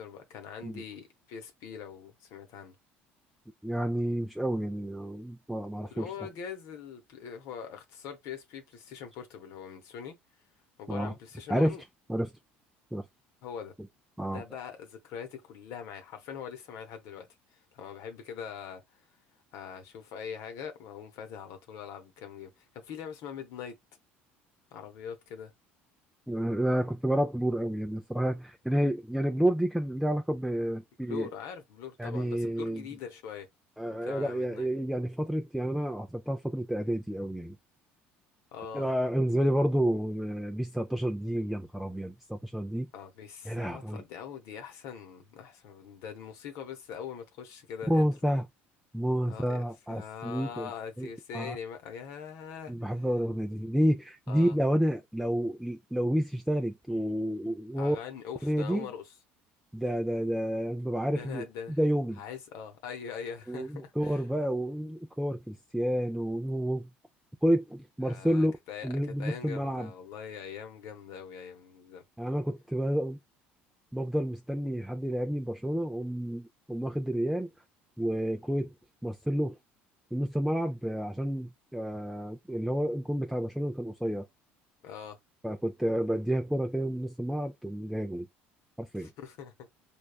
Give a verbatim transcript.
بقى كان مم. عندي بي اس بي لو سمعت عنه. يعني مش قوي يعني آه، ما ما اللي اعرفوش هو صح. جهاز ال... هو اختصار بي اس بي، بلاي ستيشن بورتable، هو من سوني، عبارة عن اه بلاي ستيشن واحد. عرفت عرفت عرفت. هو ده. ده اه بقى ذكرياتي كلها معايا حرفيا، هو لسه معايا لحد دلوقتي. لما بحب كده اشوف اي حاجة بقوم فاتح على طول العب كام جيم. كان في لعبة اسمها ميد نايت، عربيات كده. انا كنت بلعب بلور قوي يعني الصراحه. يعني هي- يعني بلور دي كان ليها علاقه ب ب- بلور، عارف بلور طبعا، بس بلور يعني جديدة شوية. آه بتكلم لا على ميد نايت. يعني يعني فتره، يعني انا عصرتها في فتره اعدادي قوي يعني. اه انا بالنسبه لي برضو آه، بيس تلتاشر دي يا نهار ابيض، بيس تلتاشر دي اه يا بس لهوي. دي أو دي أحسن أحسن، ده الموسيقى بس أول ما تخش كده موسى الانترو. اه يا موسى السيك سلام آه، تسيني بقى ياه. بحب أوي الاغنيه دي دي دي اه لو انا لو لو بيس اشتغلت و- وهو أغاني أوف، الاغنيه ده أقوم دي، أرقص. ده ده ده ببقى ده عارف أنا ان ده ده يومي. عايز اه أيوه أيوه كور بقى، وكور كريستيانو و- وكورة آه مارسيلو كانت اللي أي- كانت بيبص في أيام الملعب. جامدة والله، أيام جامدة أوي أيام الزمن. يعني انا كنت بقى- بفضل مستني حد يلعبني برشلونة، اقوم اقوم واخد الريال وكورة مارسيلو في نص الملعب عشان آه، اللي هو الجون بتاع برشلونة كان قصير، اه فكنت بديها كورة كده من نص الملعب تقوم جاية جول حرفيا.